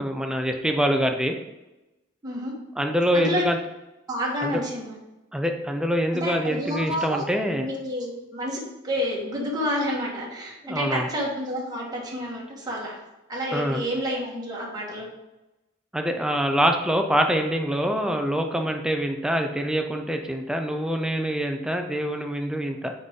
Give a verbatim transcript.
మన ఎస్‌పీ బాలు గారిది. హుహు. అందులో అందులో ఎందుకన్ బాగా అందు నచ్చింది. అదే అందులో అంటే ఎందుకు అది ఎందుకు ఇష్టమంటే ఏమోమో మీకి మనసుకి గుద్దుకోవాలనమాట. అంటే అవునవును. టచ్ అవుతుంది కదా! హార్ట్ టచింగ్ అన్నట్టు. సో, అలా. అలా ఏంటి? ఆ! ఏం లైన్ అందులో ఆ పాటలో? అదే ఆహ్, లాస్ట్‌లో పాట ఎండింగ్‌లో లోకమంటే వింత అది తెలియకుంటే చింత నువ్వు నేను ఎంత దేవుని మిందు ఇంత.